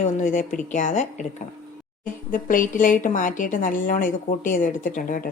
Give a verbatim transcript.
ഒന്നും ഇതേ പിടിക്കാതെ എടുക്കണം. ഇത് പ്ലേറ്റിലായിട്ട് മാറ്റിയിട്ട് നല്ലോണം ഇത് കൂട്ടി ചെയ്ത് എടുത്തിട്ടുണ്ട് കേട്ടോ.